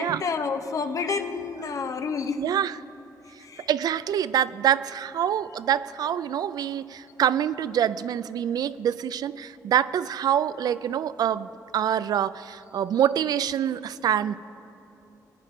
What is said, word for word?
The forbidden uh, rule. Yeah, exactly. That that's how that's how you know we come into judgments. We make decision. That is how, like, you know uh, our uh, uh, motivation stand.